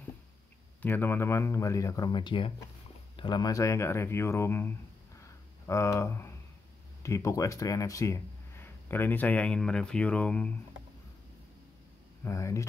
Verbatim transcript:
Ya teman-teman, kembali di Agromedia. Dalam lama saya nggak review ROM uh, di Poco X tiga N F C ya. Kali ini saya ingin mereview ROM. Nah, ini